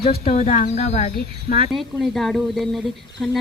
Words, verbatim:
ರಾಜ್ಯೋತ್ಸವದ ಅಂಗವಾಗಿ ಮಾತೆ ಕುಣಿದಾಡುವುದೆನ್ನದೆ ಕನ್ನಡ